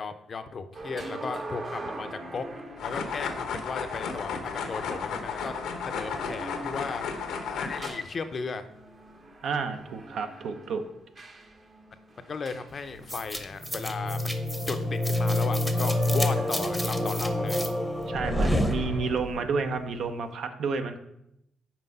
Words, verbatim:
ยอมยอมถูกเคี่ยนแล้วก็ถูกขับออกมาจากก๊กแล้วก็แกล้งทำเป็นว่าจะไปสวรรค์โดยผมนะก็เสนอแผนที่ว่าเชื่อมเรืออ่าถูกครับถูกถูกมันก็เลยทำให้ไฟเนี่ยเวลามันจุดติดขึ้นมาแล้วอ่ะมันก็วอดต่อลำต่อลำเลยใช่มันมีมีลมมาด้วยครับมีลมมาพัดด้วยมัน